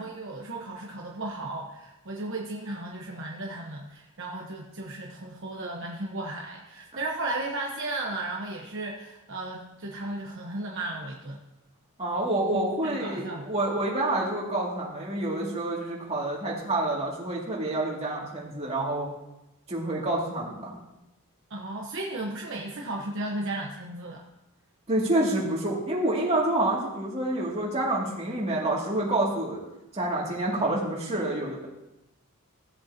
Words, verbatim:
然后有的时候考试考得不好，我就会经常就是瞒着他们，然后就就是偷偷的瞒天过海。但是后来被发现了，然后也是呃，就他们就狠狠的骂了我一顿，啊，我我很搞会，笑。我我一般还是会告诉他们，因为有的时候就是考得太差了，老师会特别要求家长签字，然后就会告诉他们吧。哦，所以你们不是每一次考试都要求家长签字的？对，确实不是，因为我印象中好像是，比如说有时候家长群里面老师会告诉家长今天考了什么试，有的。